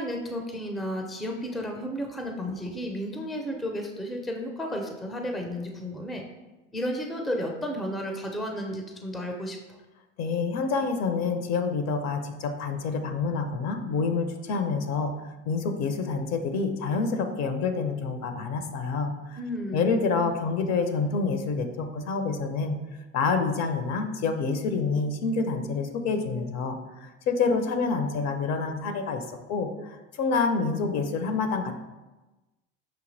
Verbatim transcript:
네트워킹이나 지역 리더랑 협력하는 방식이 민속예술 쪽에서도 실제로 효과가 있었던 사례가 있는지 궁금해. 이런 시도들이 어떤 변화를 가져왔는지도 좀 더 알고 싶어. 네, 현장에서는 지역 리더가 직접 단체를 방문하거나 모임을 주최하면서 민속 예술 단체들이 자연스럽게 연결되는 경우가 많았어요. 예를 음, 들어 경기도의 전통 예술 네트워크 사업에서는 마을 이장이나 지역 예술인이 신규 단체를 소개해 주면서 실제로 참여 단체가 늘어난 사례가 있었고, 충남 민속예술 한마당